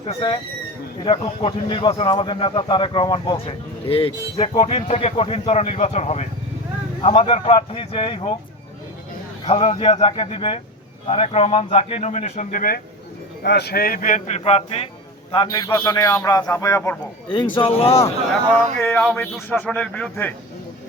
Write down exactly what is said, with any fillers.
এটা খুব কঠিন নির্বাচন। আমাদের নেতা তারেক রহমান বলছে যে কঠিন থেকে কঠিনতর নির্বাচন হবে। আমাদের প্রার্থী যেই হোক, খালেদা জিয়া যাকে দিবে, তারেক রহমান যাকে নমিনেশন দিবে, সেই বিএনপির প্রার্থী, তার নির্বাচনে আমরা ঝাঁপাইয়া পড়ব ইনশাআল্লাহ। এবং এই আওয়ামী দুঃশাসনের বিরুদ্ধে